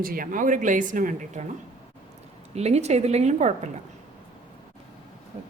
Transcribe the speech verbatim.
ചെയ്യാം, ആ ഒരു ഗ്ലേസിന് വേണ്ടിയിട്ടാണ്. ഇല്ലെങ്കിൽ ചെയ്തില്ലെങ്കിലും കുഴപ്പമില്ല. ഓക്കെ.